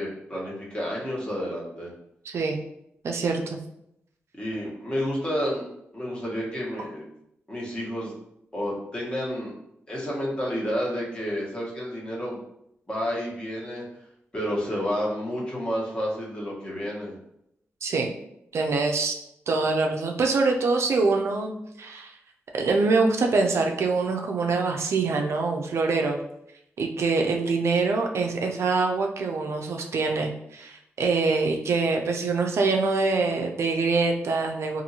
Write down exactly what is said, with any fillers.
planifica años adelante. Sí, es cierto. Y me gusta, me gustaría que me- mis hijos o tengan esa mentalidad de que, sabes que el dinero va y viene, pero se va mucho más fácil de lo que viene. Sí, tenés toda la razón. Pues sobre todo si uno, a mí me gusta pensar que uno es como una vasija, ¿no? Un florero. Y que el dinero es esa agua que uno sostiene. Eh, y que pues si uno está lleno de, de grietas, de